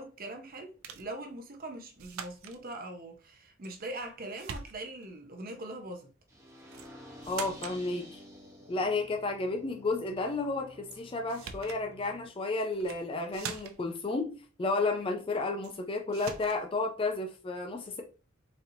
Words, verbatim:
الكلام حلو، لو الموسيقى مش مش مظبوطه او مش لايقه على الكلام هتلاقي الاغنيه كلها باظت. اه فهميكي. لا هي كانت عجبتني الجزء ده اللي هو تحسيه شبه شويه، رجعنا شويه ل- لاغاني ام كلثوم، اللي هو لما الفرقه الموسيقيه كلها تع- تقعد تعزف نص ساعه